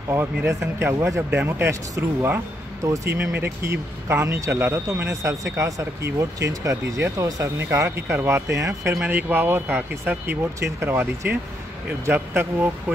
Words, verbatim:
और मेरे संग क्या हुआ, जब डेमो टेस्ट शुरू हुआ तो उसी में मेरे की काम नहीं चल रहा था, तो मैंने सर से कहा सर कीबोर्ड चेंज कर दीजिए, तो सर ने कहा कि करवाते हैं। फिर मैंने एक बार और कहा कि सर कीबोर्ड चेंज करवा दीजिए, जब तक वो कोई